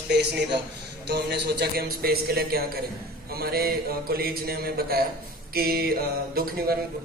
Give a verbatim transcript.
Space नहीं था, तो हमने सोचा कि हम स्पेस के लिए क्या करें। हमारे कोलीग्स ने हमें बताया कि दुख निवारण